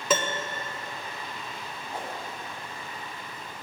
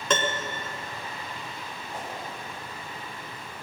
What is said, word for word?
(no speech)